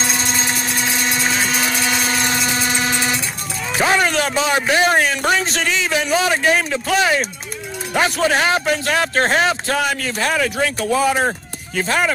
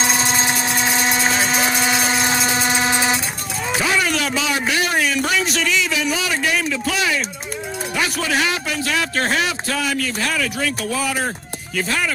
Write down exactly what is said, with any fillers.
Connor the Barbarian brings it even. A lot of game to play. That's what happens after halftime. You've had a drink of water. You've had a